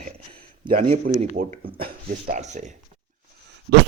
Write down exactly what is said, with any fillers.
है। जानिए पूरी रिपोर्ट विस्तार से। दोस्तों